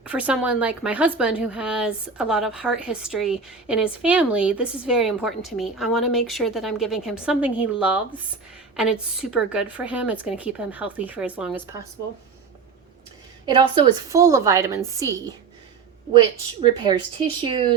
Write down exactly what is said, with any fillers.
For someone like my husband who has a lot of heart history in his family, this is very important to me. I want to make sure that I'm giving him something he loves and it's super good for him. It's going to keep him healthy for as long as possible. It also is full of vitamin C, which repairs tissues.